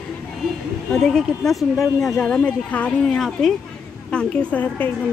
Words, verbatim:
और देखिए कितना सुंदर नज़ारा मैं दिखा रही हूँ यहाँ पे कांकेर शहर का एकदम।